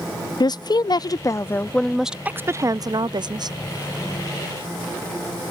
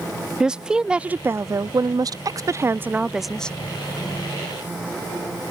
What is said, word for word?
There's Field Method of Belleville, one of the most expert hands in our business.